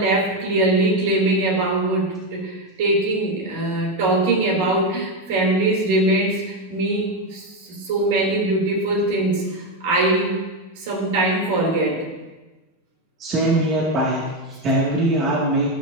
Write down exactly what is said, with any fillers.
left clearly claiming about taking uh, talking about families reminds me so many beautiful things I sometimes forget. Same here, Payal. Every hour make